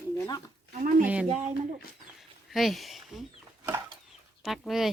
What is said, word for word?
เดี๋ยวเนาะเอามาแม่ยายมาลูกเฮ้ยตักเลย